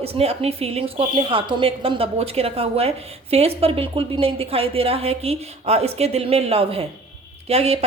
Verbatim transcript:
इसने अपनी फीलिंग्स को अपने हाथों में एकदम दबोच के रखा हुआ है। फेस पर बिल्कुल भी नहीं दिखाई दे रहा है कि इसके दिल में लव है। क्या ये